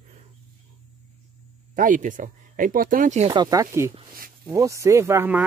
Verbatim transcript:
Tá aí, pessoal. É importante ressaltar que você vai armar